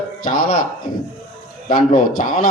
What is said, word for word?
చాలా దాంట్లో చాలా